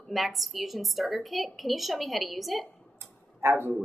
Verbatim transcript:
Max Fusion Starter Kit. Can you show me how to use it? Absolutely.